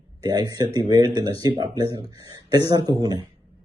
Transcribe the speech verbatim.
ते आयुष्यात ती वेळ, ते नशीब आपल्यासारखं त्याच्यासारखं होऊ नये.